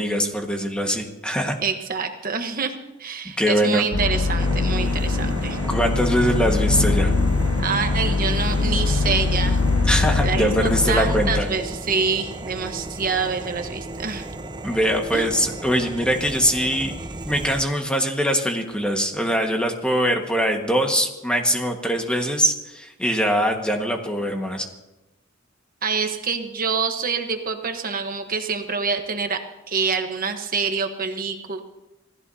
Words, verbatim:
amigas, por decirlo así. Exacto. Qué Es muy bueno. interesante, muy interesante. ¿Cuántas veces la has visto ya? Ay, yo no, ni sé ya. La he Ya visto perdiste la tantas cuenta. veces, sí, demasiadas veces la has visto. Vea, pues, oye, mira que yo sí me canso muy fácil de las películas. O sea, yo las puedo ver por ahí dos, máximo tres veces y ya, ya no la puedo ver más. Ay, es que yo soy el tipo de persona como que siempre voy a tener eh, alguna serie o película